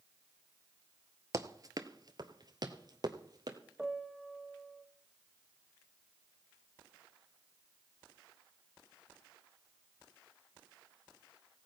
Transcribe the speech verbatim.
(no speech)